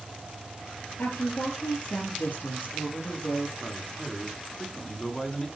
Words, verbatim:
After walking some distance over the road... Hey, this don't go by the name.